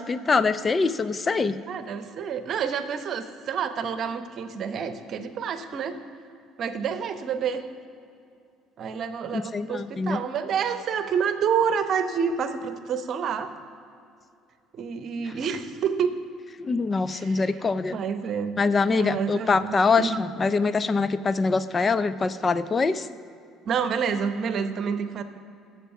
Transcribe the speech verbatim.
hospital, deve ser isso, eu não sei. Ah, deve ser. Não, já pensou, sei lá, tá num lugar muito quente e derrete, porque é de plástico, né? Vai que derrete o bebê. Aí leva, leva pro não, hospital. Meu Deus do céu, queimadura, tadinho. Passa protetor solar. E... e... Nossa, misericórdia. Mas, é. mas amiga, mas, o papo é. tá ótimo, mas minha mãe tá chamando aqui pra fazer um negócio pra ela, a gente pode falar depois? Não, beleza, beleza, também tem que fazer.